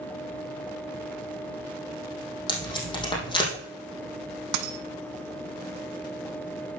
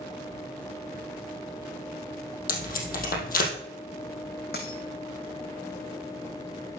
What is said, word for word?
(no speech)